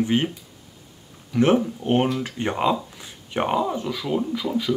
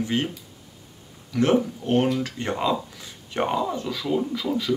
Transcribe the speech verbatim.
irgendwie. Ne? Und ja, ja, also schon, schon schön.